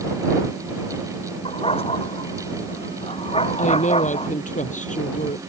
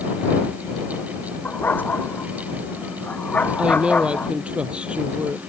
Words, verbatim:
I know I can trust your word.